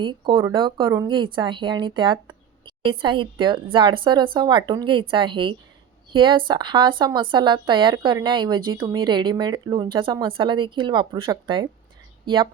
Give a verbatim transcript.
कोरडं करून घ्यायचं आहे आणि त्यात हे साहित्य जाडसर असं वाटून घ्यायचं आहे। हे असा हा असा मसाला तयार करण्याऐवजी तुम्ही रेडीमेड लोणच्याचा मसाला देखील वापरू शकताय। या